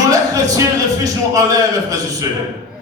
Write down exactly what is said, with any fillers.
Pour les chrétiens, réfugions en l'air, mes frères et sœurs.